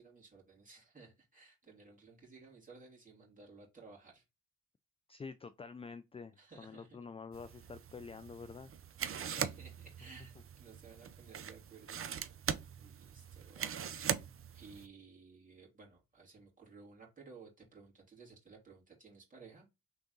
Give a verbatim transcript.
siga mis órdenes. Tener un clon que siga mis órdenes y mandarlo a trabajar. Sí, totalmente. Con el otro nomás vas a estar peleando, ¿verdad? No se van a poner de acuerdo. Listo. Y bueno, se me ocurrió una, pero te pregunto antes de hacerte la pregunta, ¿tienes pareja?